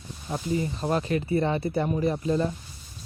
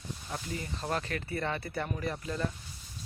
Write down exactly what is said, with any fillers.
आपली हवा खेळती राहते, त्यामुळे आपल्याला